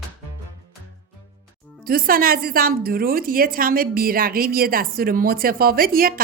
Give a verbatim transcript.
دوستان عزیزم درود. یه طعم بی‌رقیب، یه دستور متفاوت، یه